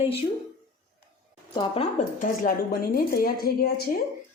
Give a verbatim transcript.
લઈશું। તો આપણા બધા જ લાડુ બનીને તૈયાર થઈ ગયા છે।